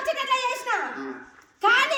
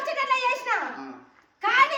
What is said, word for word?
కానీ